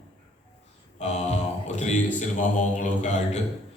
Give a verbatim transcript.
ഒത്തിരി സിനിമാ മോഹങ്ങളൊക്കെ ആയിട്ട്